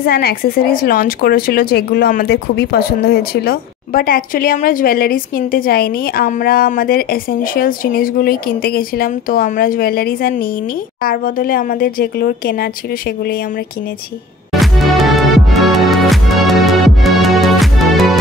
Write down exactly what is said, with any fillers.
And accessories launch করেছিল যেগুলো আমাদের খুবই পছন্দ হয়েছিল। বাট অ্যাকচুয়ালি আমরা জুয়েলারিজ কিনতে যাইনি, আমরা আমাদের এসেনশিয়ালস জিনিসগুলোই কিনতে গেছিলাম। তো আমরা জুয়েলারিজ আর নিইনি, তার বদলে আমাদের যেগুলোর কেনার ছিল সেগুলোই আমরা কিনেছি।